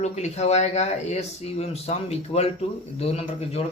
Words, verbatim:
लोग लिखा हुआ है S U M sum equal to दो नंबर के जोड़